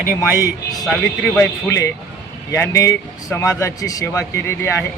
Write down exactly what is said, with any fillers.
आणि माई सावित्रीबाई फुले यांनी समाजाची सेवा केलेली आहे।